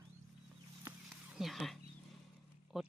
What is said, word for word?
เนี่ยค่ะอด